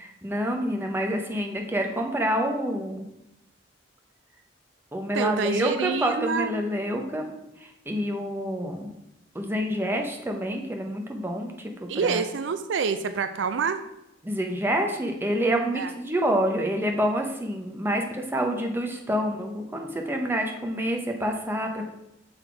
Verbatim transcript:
Não, menina, mas assim, ainda quero comprar o, o Melaleuca, falta o Tangerina. Melaleuca e o, o Zengeste também, que ele é muito bom, tipo, E pra... esse, eu não sei, se é pra acalmar? Zengeste, ele é um mix É. de óleo, ele é bom assim, mais pra saúde do estômago. Quando você terminar de comer, você passar